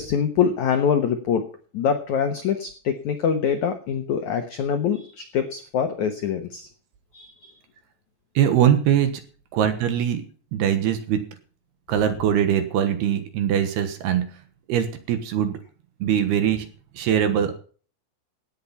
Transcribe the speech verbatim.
Simple annual report that translates technical data into actionable steps for residents. A one page quarterly digest with color coded air quality indices and health tips would be very shareable